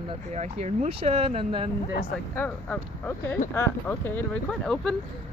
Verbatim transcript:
That they are here in Mushen, and then there's like, oh, oh okay, uh, okay, and we're quite open.